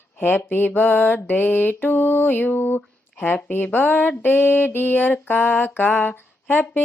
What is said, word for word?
Happy birthday to you. Happy birthday dear Kaka. Happy